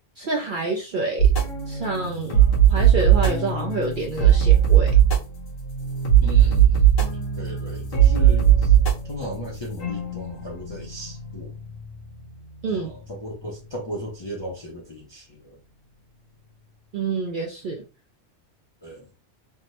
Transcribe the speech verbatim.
是海水，像海水的话，有时候好像会有点那个咸味。嗯，对对，就是通常那些牡蛎通常还会再洗过。嗯，它不会说它不会说直接捞咸味给你吃的。嗯，也是。对。